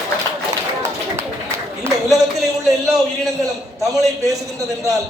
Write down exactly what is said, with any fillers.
இந்த உலகத்திலே உள்ள எல்லா உயிரினங்களும் தமிழை பேசுகின்றது என்றால்